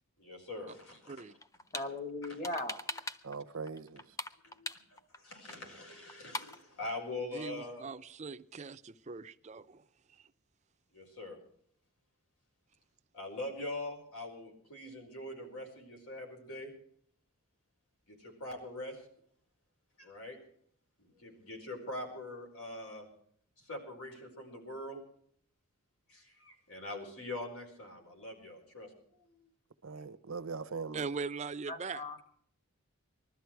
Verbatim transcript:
Yes, sir. Hallelujah. All praises. I will. Uh, I'm saying cast the first stone. Yes, sir. I love y'all. I will please enjoy the rest of your Sabbath day. Get your proper rest, right? Get, get your proper uh, separation from the world. And I will see y'all next time. I love y'all. Trust me. All right. Love y'all, family. And we'll allow you back.